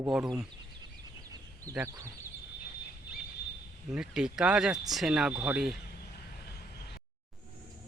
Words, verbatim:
গরম দেখো, মানে টেকা যাচ্ছে না ঘরে।